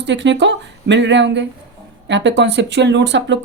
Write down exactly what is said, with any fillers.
देखने को मिल रहे होंगे। यहाँ पे कॉन्सेप्चुअल नोट्स आप लोग